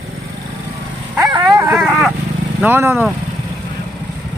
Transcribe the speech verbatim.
No, no, no.